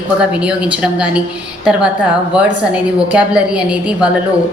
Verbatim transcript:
ఎక్కువగా వినియోగించడం కానీ, తర్వాత వర్డ్స్ అనేది వొకాబులరీ అనేది వాళ్ళలో